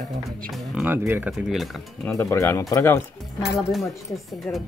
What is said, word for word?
Nu, dvylika, tai dvylika. Nu, dabar galima paragauti. Man labai močiutės garba.